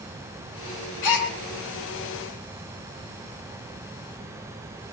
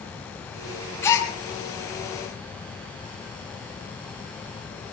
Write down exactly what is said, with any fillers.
(no speech)